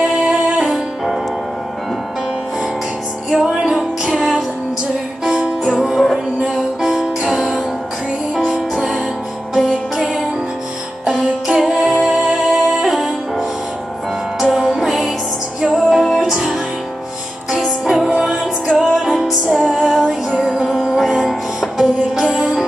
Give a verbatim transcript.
'Cause you're no calendar, you're no concrete plan. Begin again. Don't waste your time, 'cause no one's gonna tell you when. Begin